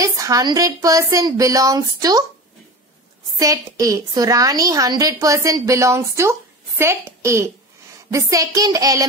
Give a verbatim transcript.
This one hundred percent belongs to set A. So Rani one hundred percent belongs to set A. The second element